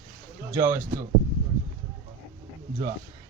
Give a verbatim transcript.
જો વસ્તુ જો